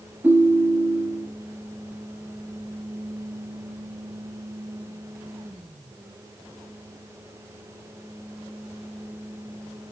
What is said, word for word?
(no speech)